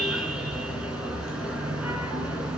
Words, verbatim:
(no speech)